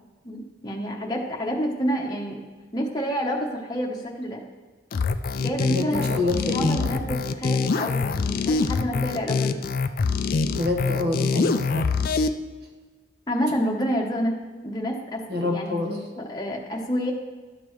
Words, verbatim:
يعني حاجات حاجات نفسنا يعني نفسي الاقي علاقة صحية بالشكل ده. جايزة مثلا بجد معظم الناس بتتخيل مش حد ما تلاقي العلاقة دي. بجد اه دي حقيقة. عامة ربنا يرزقنا بناس يا أسوية رب يعني والله. آه، أسوية